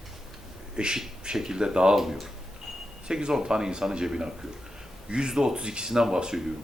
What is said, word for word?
eşit şekilde dağılmıyor. sekiz on tane insanın cebine akıyor. yüzde otuz ikisinden bahsediyorum.